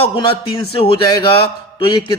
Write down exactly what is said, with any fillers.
गुना तीन से हो जाएगा तो ये कितना